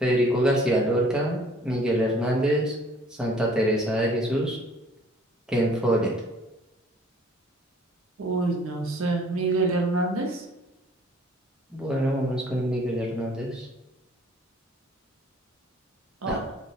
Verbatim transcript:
Federico García Lorca, Miguel Hernández, Santa Teresa de Jesús, Ken Follett. Uy, no sé. Miguel Hernández. Bueno, vamos con Miguel Hernández. Oh. Ah.